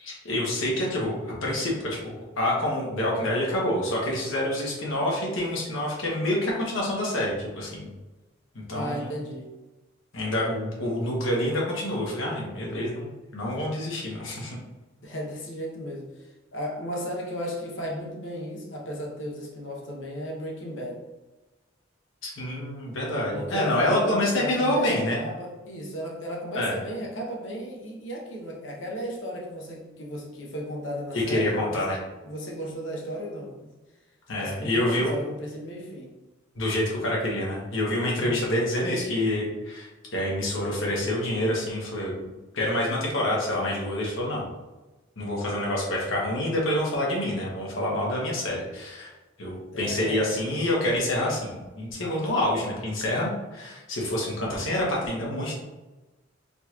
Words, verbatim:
Eu sei que é true. O princípio, tipo, a como The Walking Dead acabou. Só que eles fizeram os spin-off e tem um spin-off que é meio que a continuação da série, tipo assim. Ah, Então, entendi. ainda o, o núcleo ali ainda continua. Eu falei, ah, eles não, não vão desistir, não. É desse jeito mesmo. Ah, uma série que eu acho que faz muito bem isso, apesar de ter os spin-offs também, é Breaking Bad. Sim, verdade. Porque É, não, ela ela, pelo menos ela terminou começa e bem, né? acaba. Isso, ela, ela começa É, bem, acaba bem, e, e aquilo. Aquela é a história que você, que você que foi contada na que queria série. contar, né? Você, você gostou da história? Não. Você É, e eu conhece a vi história com princípio, meio e fim. do jeito que o cara queria, né? E eu vi uma entrevista dele dizendo isso, que, que a emissora ofereceu o dinheiro assim, eu falei, quero mais uma temporada, sei lá, mais duas. Ele falou, não, não vou fazer um negócio que vai ficar ruim e depois vão falar de mim, né? Vão falar mal da minha série. Eu pensei É, assim e eu quero encerrar assim. E encerrou no auge, né? Porque encerra, se fosse um canto assim, era pra ter ainda muito.